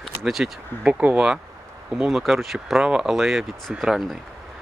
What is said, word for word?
Значить, бокова, умовно кажучи, права алея від центральної.